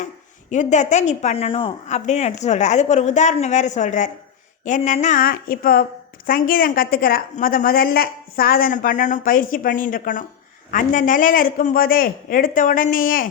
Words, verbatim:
யுத்தத்தை நீ பண்ணணும் அப்படின்னு எடுத்து சொல்கிறார். அதுக்கு ஒரு உதாரணம் வேறு சொல்கிறார். என்னென்னா, இப்போ சங்கீதம் கற்றுக்கிறா, முத முதல்ல சாதனை பண்ணணும், பயிற்சி பண்ணின்னு இருக்கணும். அந்த நிலையில் இருக்கும்போதே எடுத்த உடனேயே